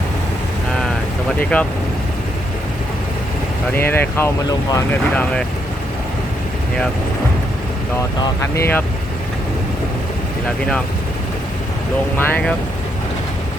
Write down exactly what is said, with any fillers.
อ่าสวัสดีครับตอนนี้ได้เข้ามาลงมองเลยพี่น้องเลยนี่ครับต่อต่อคันนี้ครับนี่แหละพี่น้องลงไม้ครับ